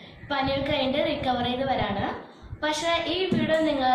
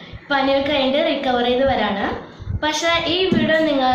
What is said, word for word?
പനിയൊക്കെ കഴിഞ്ഞിട്ട് റിക്കവർ ചെയ്ത് വരാണ്. പക്ഷേ ഈ വീഡിയോ നിങ്ങൾ